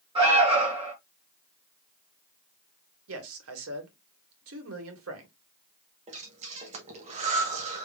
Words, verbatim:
Yes, I said, two million francs.